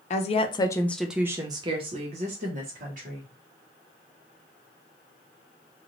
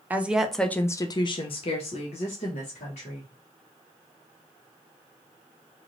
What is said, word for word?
As yet such institutions scarcely exist in this country.